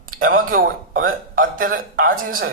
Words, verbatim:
એમાં કેવું હોય, હવે અત્યારે આ જે છે